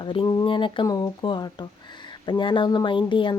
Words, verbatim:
അവരിങ്ങനെയൊക്കെ നോക്കുക കേട്ടോ. അപ്പം ഞാനതൊന്ന് മൈൻഡ് ചെയ്യാൻ